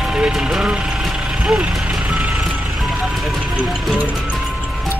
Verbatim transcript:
Dewe Jember. Uh.